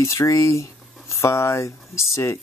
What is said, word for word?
three, five, six,